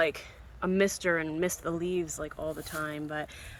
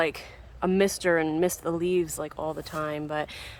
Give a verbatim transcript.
like a mister and mist the leaves like all the time, but